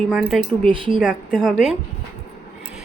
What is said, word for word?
পরিমাণটা একটু বেশি রাখতে হবে।